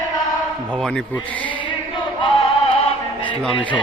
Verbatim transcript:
Bhabanipur Islami